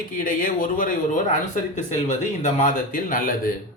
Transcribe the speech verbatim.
இடையே ஒருவரை ஒருவர் அனுசரித்து செல்வது இந்த மாதத்தில் நல்லது.